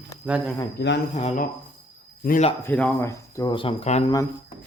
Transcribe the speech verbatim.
แล้วจะให้กีฬาหาเลาะนี่ละพี่น้องเลยโจสำคัญมัน